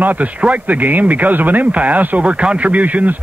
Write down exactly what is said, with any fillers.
not to strike the game because of an impasse over contributions